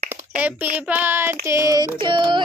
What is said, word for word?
Happy birthday to